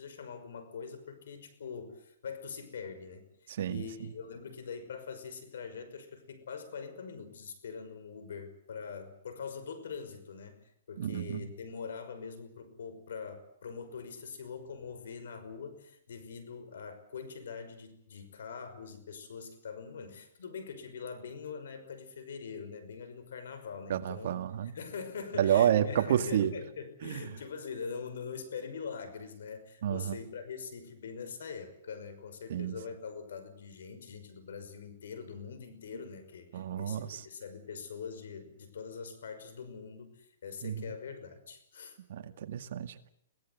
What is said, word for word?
chamar alguma coisa, porque, tipo, vai que tu se perde, né? Sim, E sim. eu lembro que daí para fazer esse trajeto, eu acho que eu fiquei quase quarenta minutos esperando um Uber para por causa do trânsito, né? Uhum. Porque demorava mesmo para o motorista se locomover na rua devido à quantidade de, de carros e pessoas que estavam no momento. Tudo bem que eu tive lá bem no- na época de fevereiro, né? Bem ali no carnaval, né? Então, Carnaval, aham. Melhor época possível. tipo assim, né, não, não, não espere milagres, né? Você Aham. ir para Recife bem nessa época, né? Com Sim, certeza vai sim. estar lotado de gente, gente do Brasil inteiro, do mundo inteiro, né? Que Recife Nossa. recebe pessoas de, de todas as partes do mundo, essa é que é a Uhum. verdade. Ah, interessante.